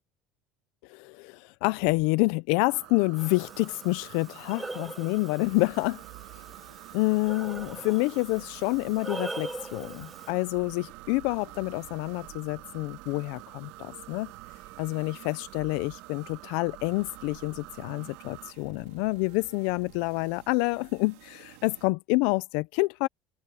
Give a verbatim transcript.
Ach herrje, den ersten und wichtigsten Schritt. Ha, was nehmen wir denn da? Hm, für mich ist es schon immer die Reflexion. Also, sich überhaupt damit auseinanderzusetzen, woher kommt das, ne? Also, wenn ich feststelle, ich bin total ängstlich in sozialen Situationen, ne? Wir wissen ja mittlerweile alle, es kommt immer aus der Kindheit.